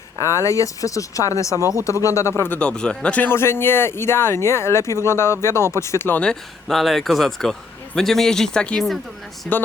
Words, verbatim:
ale jest przez to, że czarny samochód, to wygląda naprawdę dobrze. Znaczy może nie idealnie, lepiej wygląda, wiadomo, podświetlony, no ale kozacko. Będziemy jeździć takim... Jestem dumna z siebie.